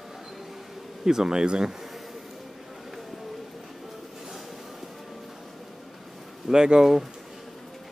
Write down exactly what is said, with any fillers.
He's amazing. Lego.